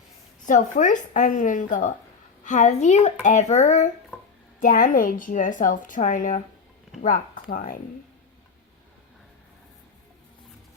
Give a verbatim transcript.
So first I'm gonna go, have you ever damaged yourself trying to rock climb?